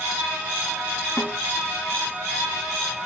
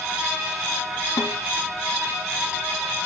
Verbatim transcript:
(no speech)